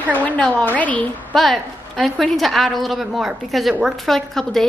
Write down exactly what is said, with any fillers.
her window already, but I think we need to add a little bit more because it worked for like a couple days.